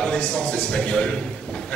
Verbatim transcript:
La Renaissance espagnole